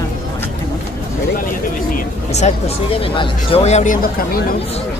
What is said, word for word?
Exacto, sígueme. Vale. Yo voy abriendo caminos.